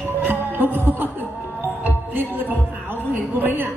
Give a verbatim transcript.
ทุกคนนี่คือทองขาวเห็นกูไหมเนี่ย